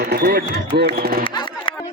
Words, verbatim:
Good, good.